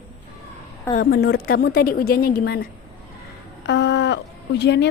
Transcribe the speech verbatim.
Uh, menurut kamu tadi ujiannya gimana? Uh, ujiannya